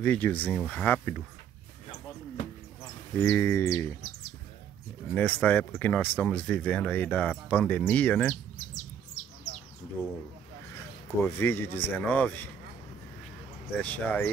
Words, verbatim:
Videozinho rápido. E nesta época que nós estamos vivendo aí da pandemia, né, do Covid dezenove, deixar aí